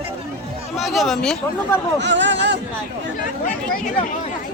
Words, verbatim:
মামা